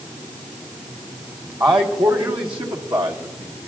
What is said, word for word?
I cordially sympathize with